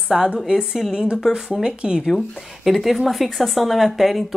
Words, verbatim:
esse lindo perfume aqui, viu? Ele teve uma fixação na minha pele em